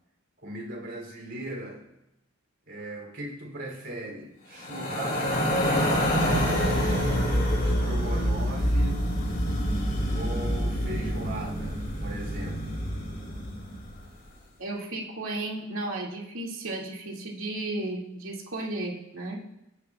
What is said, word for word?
comida brasileira, é, o que que tu prefere? Estrogonofe ou feijoada, por exemplo? Eu fico em. Não, é difícil, é difícil de, de escolher, né?